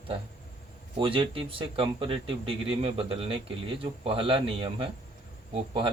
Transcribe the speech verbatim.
है। पॉजिटिव से comparative degree में बदलने के लिए जो पहला नियम है वो पहला